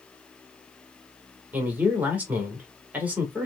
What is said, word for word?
In the year last named, Edison first